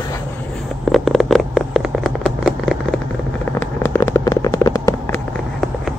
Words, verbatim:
(no speech)